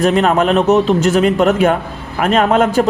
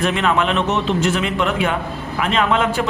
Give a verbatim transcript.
जमीन आम्हाला नको, तुमची जमीन परत घ्या आणि आम्हाला आमच्या